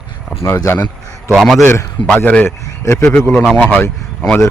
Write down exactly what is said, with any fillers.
আপনারা জানেন। তো আমাদের বাজারে এই পেঁপেগুলো নামা হয় আমাদের